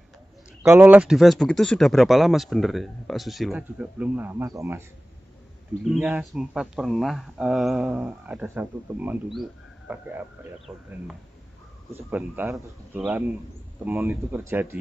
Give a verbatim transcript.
Kalau live di Facebook itu sudah berapa lama sebenarnya, Pak Susilo? Kita juga belum lama kok, Mas. Dulunya hmm. sempat pernah uh, ada satu teman dulu pakai apa ya kontennya. Itu sebentar, terus kebetulan teman itu kerja di